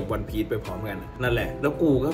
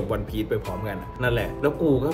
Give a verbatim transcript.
วันพีซไปพร้อมกันนั่นแหละแล้วกูก็